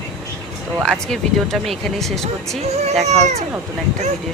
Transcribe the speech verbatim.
তো আজকের ভিডিওটা আমি এখানেই শেষ করছি। দেখা হচ্ছে নতুন একটা ভিডিও।